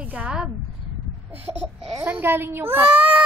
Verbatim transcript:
Gab, saan galing yung cup?